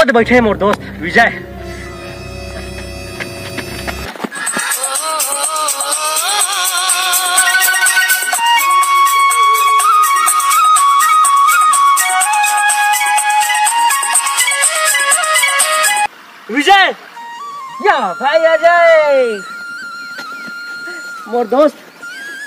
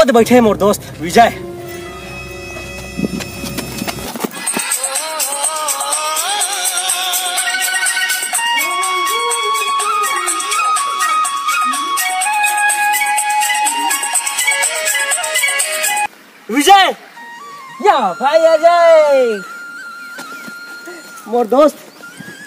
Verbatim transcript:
बैठे मोर दोस्त विजय। विजय या भाई अजय मोर दोस्त